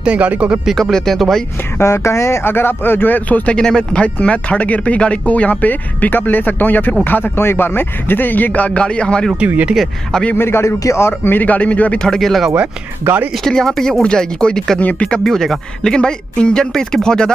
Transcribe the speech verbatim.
हैं गाड़ी को अगर पिकअप लेते हैं तो भाई आ, कहें अगर आप जो है सोचते हैं कि नहीं मैं भाई मैं थर्ड गियर पे ही गाड़ी को यहाँ पे पिकअप ले सकता हूँ या फिर उठा सकता हूँ एक बार में। जैसे ये गाड़ी हमारी रुकी हुई है, ठीक है, अभी मेरी गाड़ी रुकी और मेरी गाड़ी में जो है अभी थर्ड गियर लगा हुआ है, गाड़ी स्टिल यहाँ पे ये उड़ जाएगी, कोई दिक्कत नहीं है, पिकअप भी हो जाएगा। लेकिन भाई इंजन पे इसके बहुत ज़्यादा